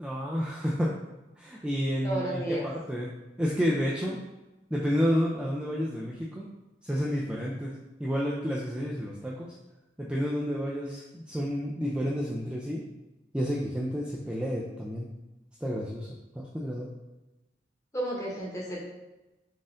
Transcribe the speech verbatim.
Ah, ¿y todos en, los en qué días. parte? Es que de hecho, dependiendo de dónde- a dónde vayas de México, se hacen diferentes. Igual las quesadillas y los tacos, dependiendo de dónde vayas, son diferentes entre sí y hace que gente se pelee también. Está gracioso. Ah, es gracioso. ¿Cómo que gente se...?